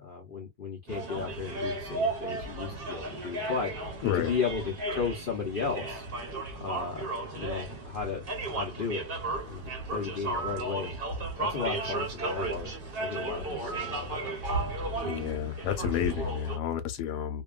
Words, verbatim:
uh, when when you can't get out there and do the same things you used to be able to do. But right. to be able to show somebody else, uh, you know, how to how to do it, play the game the right way. That's a lot of fun. Yeah, that's amazing, man. Honestly, um.